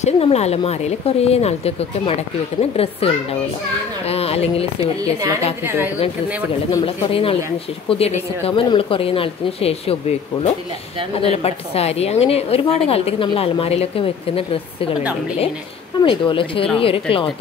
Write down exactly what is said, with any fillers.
ഇത് നമ്മൾ അലമാരയിൽ കുറേ നാളത്തേക്കൊക്കെ മടക്കി വെക്കുന്ന ഡ്രസ്സുകൾ ഉണ്ടാവുമല്ലോ, അല്ലെങ്കിൽ സ്യൂട്ട് കേസിലൊക്കെ ആക്കിയിട്ട് വെക്കുന്ന ഡ്രസ്സുകൾ നമ്മൾ കുറേ നാളത്തിന് ശേഷം, പുതിയ ഡ്രസ്സൊക്കെ ആകുമ്പോൾ നമ്മൾ കുറേ നാളത്തിന് ശേഷം ഉപയോഗിക്കുള്ളൂ. അതുപോലെ പട്ടുസാരി, അങ്ങനെ ഒരുപാട് കാലത്തേക്ക് നമ്മൾ അലമാരയിലൊക്കെ വെക്കുന്ന ഡ്രസ്സുകളുണ്ടെങ്കിൽ നമ്മൾ ഇതുപോലെ ചെറിയൊരു ക്ലോത്ത്